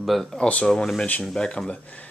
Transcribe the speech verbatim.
But also I want to mention back on the